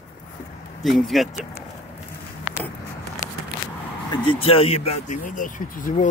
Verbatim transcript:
things got to, I did tell you about the window switches are all